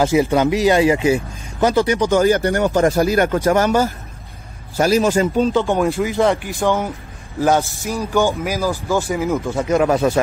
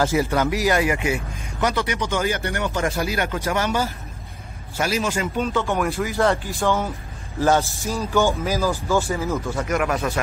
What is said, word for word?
hacia el tranvía, ya que ¿cuánto tiempo todavía tenemos para salir a Cochabamba? Salimos en punto como en Suiza, aquí son las cinco menos doce minutos. ¿A qué hora vas a salir?